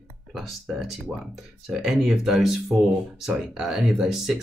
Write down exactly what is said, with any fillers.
plus thirty-one. So any of those four, sorry, uh, any of those six